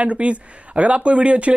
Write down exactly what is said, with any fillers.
Rupees. अगर आपको video अच्छी